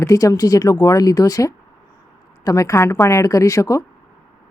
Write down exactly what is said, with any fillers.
અડધી ચમચી જેટલો ગોળ લીધો છે. તમે ખાંડ પણ એડ કરી શકો.